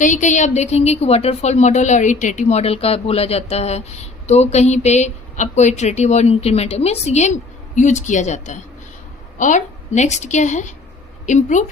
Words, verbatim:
कहीं कहीं आप देखेंगे कि वाटरफॉल मॉडल और इटरेटिव मॉडल का बोला जाता है, तो कहीं पे आपको इटरेटिव और इंक्रीमेंटल मीन्स ये यूज किया जाता है। और नेक्स्ट क्या है, इम्प्रूव